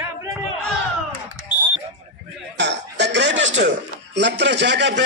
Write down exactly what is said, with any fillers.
The greatest Natra Jaga